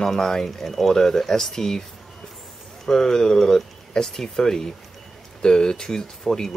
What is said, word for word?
online and order the S T S T thirty, the two forty